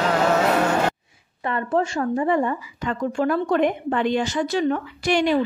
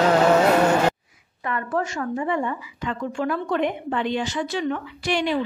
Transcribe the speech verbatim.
তারপর সন্ধ্যাবেলা ঠাকুর প্রণাম করে বাড়ি আসার জন্য ট্রেনে